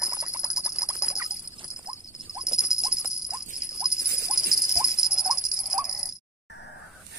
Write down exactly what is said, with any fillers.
(no speech)